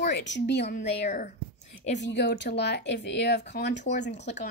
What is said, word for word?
Or it should be on there. If you go to, if you have contours and click on